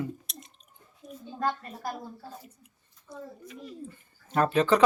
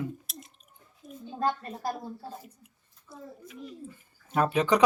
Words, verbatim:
मग आपल्याला कालवण करायचं आपल्या कर